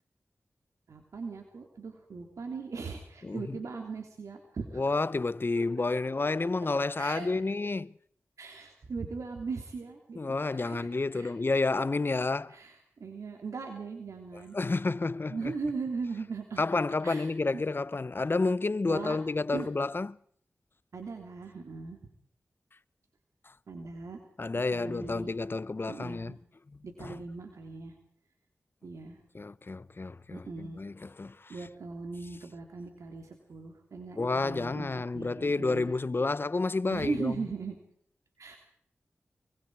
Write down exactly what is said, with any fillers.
Kapan ya aku? Aduh lupa nih. Tiba-tiba amnesia. Wah tiba-tiba ini, wah ini mah ngeles aja ini. Tiba-tiba amnesia. Wah jangan gitu dong. Iya ya, amin ya. Iya, enggak deh, jangan. Kapan, kapan ini kira-kira kapan? Ada mungkin dua ya. tahun, tiga tahun ke belakang? Ada lah. Ada. Ada ya, dua tahun, tiga tahun ke belakang ya. Dikali lima kalinya. Iya. Oke, oke, oke, oke, oke. Baik itu. Dua tahun ke belakang dikali sepuluh. Wah, jangan. Berarti dua ribu sebelas aku masih bayi dong.